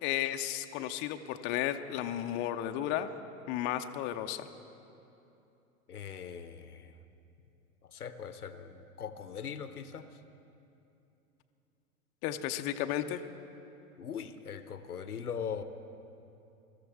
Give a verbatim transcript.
es conocido por tener la mordedura más poderosa? Eh, no sé, puede ser cocodrilo quizás. Específicamente. Uy, el cocodrilo